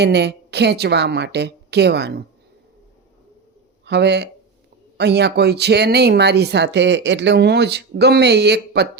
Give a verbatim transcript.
એને ખેંચવા માટે કહેવાનું. હવે અહીંયા કોઈ છે નહીં મારી સાથે, એટલે હું જ ગમે એક પત્તું